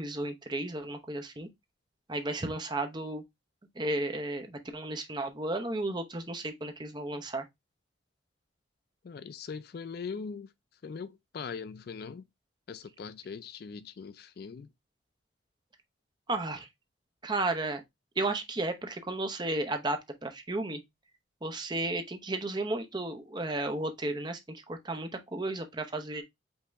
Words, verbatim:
Zoe três, alguma coisa assim. Aí vai ser lançado, é, vai ter um nesse final do ano e os outros não sei quando é que eles vão lançar. Ah, isso aí foi meio, foi meio paia, não foi não? Essa parte aí de dividir em filme. Ah, cara, eu acho que é porque quando você adapta pra filme, você tem que reduzir muito, é, o roteiro, né? Você tem que cortar muita coisa pra fazer